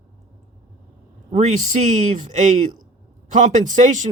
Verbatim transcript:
receive a compensation